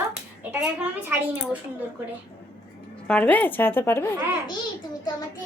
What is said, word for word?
এটাকে এখন আমি ছাড়িয়ে নেব সুন্দর করে। পারবে ছাড়াতে পারবে? হ্যাঁ তুমি তো আমাকে